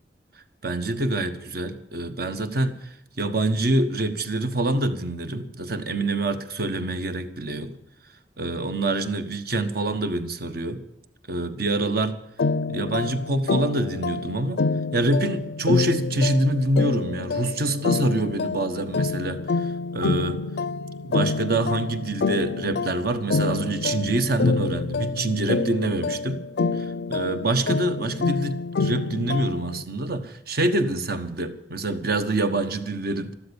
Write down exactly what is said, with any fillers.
Bence de gayet güzel. Ee, Ben zaten yabancı rapçileri falan da dinlerim. Zaten Eminem'i artık söylemeye gerek bile yok. Ee, Onun haricinde Weekend falan da beni sarıyor. Ee, Bir aralar yabancı pop falan da dinliyordum ama ya rap'in çoğu şey, çeşidini dinliyorum ya. Rusçası da sarıyor beni bazen mesela. Ee, Başka da hangi dilde rapler var? Mesela az önce Çince'yi senden öğrendim. Hiç Çince rap dinlememiştim. Ee, başka da başka dilde rap dinlemiyorum aslında da. Şey dedin sen bir de. Mesela biraz da yabancı dillerin.